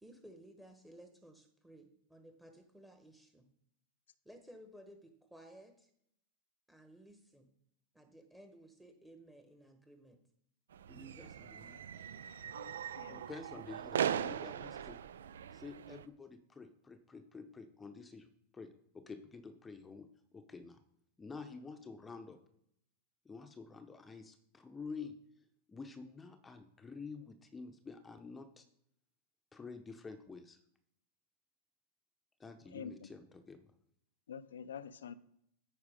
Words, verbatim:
If a leader says, let us pray on a particular issue, let everybody be quiet and listen. At the end, we say amen in agreement. Depends on the leader. Say, everybody pray, pray, pray, pray, pray on this issue. Pray. Okay, begin to pray your own. Okay, now. Now he wants to round up. He wants to round up. And he's praying. We should now agree with him and not pray different ways. That's the unity I'm talking about. Okay, that is on.